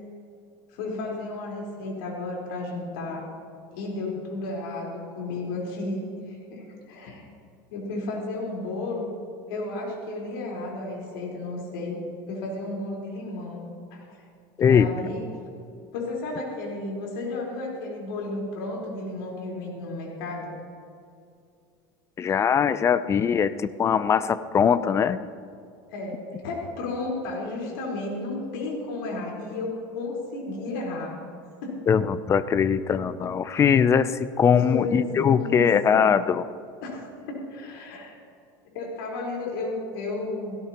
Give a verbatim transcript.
Fui fazer uma receita agora para jantar e deu tudo errado comigo aqui. Eu fui fazer um bolo, eu acho que eu li errado a receita, não sei. Fui fazer um bolo de limão. Eita, Aí, você sabe aquele, você já viu aquele bolinho pronto de limão que vende no mercado? já, já vi. É tipo uma massa pronta, né? É, é pronta, justamente, não tem como errar. E eu consegui errar. Eu não tô acreditando, não. Fiz esse como e deu o que Jesus. errado? Eu tava lendo, eu, eu